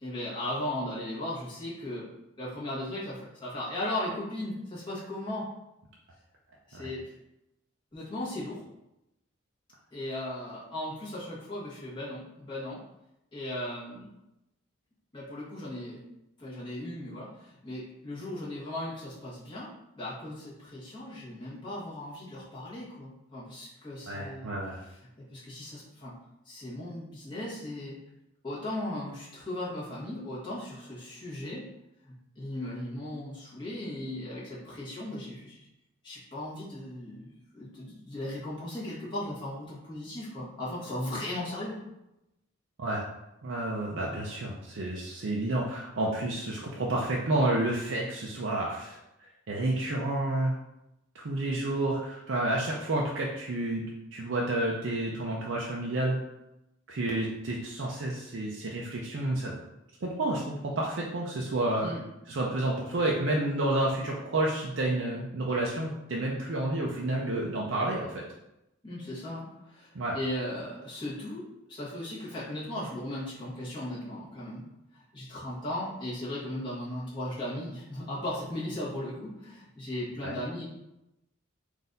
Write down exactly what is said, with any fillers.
Et beh, avant d'aller les voir, je sais que la première des trucs, ça f ça va faire: «Et alors les copines, ça se passe comment?» Ouais. C'est honnêtement, c'est lourd et heu, en plus, à chaque fois, bah, je fais: «Bah non, bah non» et hem, bah, pour le coup, j'en ai enfin, j'en ai eu, mais voilà. Mais le jour où j'en ai vraiment eu que ça se passe bien, bah, à cause de cette pression, je vais même pas avoir envie de leur parler, quoi. Enfin, parce que Ouais, c'est ouais, ouais. parce que si ça se enfin, c'est mon business et autant, heu, je suis très ouvert avec ma famille, autant sur ce sujet, ils me ils m'ont saoulé et avec cette pression, bah, j'ai j'ai j'ai pas envie de de de les récompenser quelque part, de leur faire un retour positif, quoi, avant que ce soit vraiment sérieux. Ouais, ouais, ouais, ouais, bah, bien sûr, c'est c'est évident. En plus, je comprends parfaitement, heu, le fait que ce soit récurrent, tous les jours, enfin, à chaque fois en tout cas que tu tu vois ta tes ton entourage familial, que tu aies sans cesse ces ces réflexions, ça je comprends, je comprends parfaitement que ce soit Mmh. que ce soit pesant pour toi et que même dans un futur proche, si tu as une, une relation, tu aies même plus envie au final de d'en parler, en fait. Mmh, c'est ça, hein Ouais. et heu, ce tout, ça fait aussi que enfin, honnêtement, je me remets un petit peu en question, honnêtement, quand même. J'ai trente ans et c'est vrai que même dans mon entourage d'amis, à part cette Mélissa pour le coup, j'ai plein Ouais. d'amis